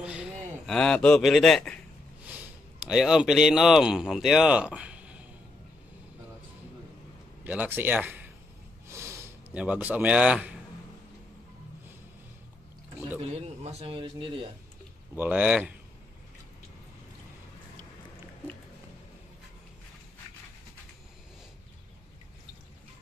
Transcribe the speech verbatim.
Nah tuh pilih dek. Ayo om, pilihin om, Om Tio. Galaxy ya. Yang bagus om ya. Saya pilihin mas yang milih sendiri ya. Boleh.